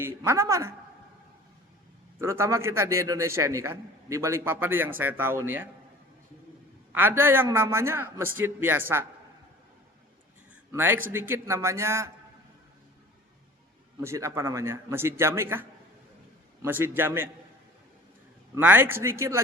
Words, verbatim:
mana-mana. Terutama kita di Indonesia ini kan, di Balikpapan yang saya tahu nih ya. Ada yang namanya masjid biasa. Naik sedikit namanya masjid apa namanya? Masjid Jami kah? Masjid Jami. Naik sedikit lagi